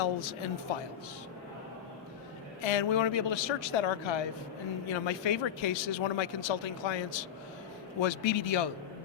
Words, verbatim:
and files. And we want to be able to search that archive. And you know, my favorite case is one of my consulting clients was B B D O.